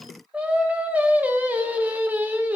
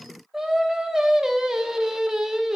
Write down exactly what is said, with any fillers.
(no speech)